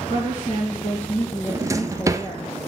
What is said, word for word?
Rubber sand is very easy to clear.